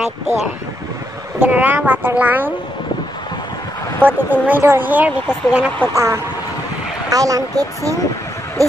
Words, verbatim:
right there. We're gonna run water line, put it in middle here because we're gonna put a island kitchen.